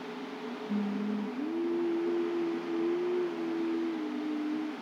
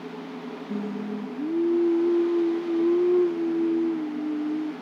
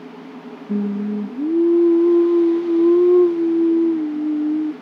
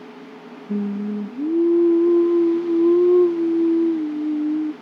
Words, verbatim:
(no speech)